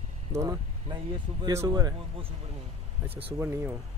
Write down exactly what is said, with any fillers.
दोनों नहीं, ये सुपर ये सुपर है, वो, वो सुपर नहीं। अच्छा सुपर नहीं है वो।